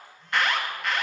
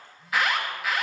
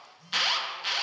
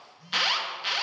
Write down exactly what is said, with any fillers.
(no speech)